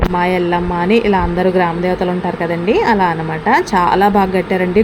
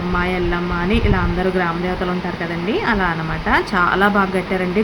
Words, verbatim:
అమ్మ ఎల్లమ్మ అని ఇలా అందరూ గ్రామ దేవతలు ఉంటారు కదండి, అలా అనమాట. చాలా బాగా కట్టారండి